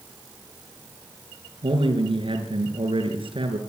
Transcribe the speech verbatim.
Only when he had been already established